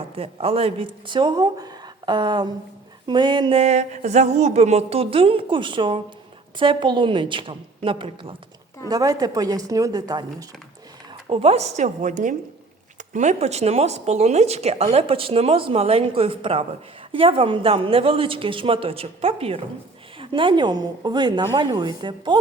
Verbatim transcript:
Але від цього е, ми не загубимо ту думку, що це полуничка, наприклад. Так. Давайте поясню детальніше. У вас сьогодні ми почнемо з полунички, але почнемо з маленької вправи. Я вам дам невеличкий шматочок папіру. На ньому ви намалюєте полуничку.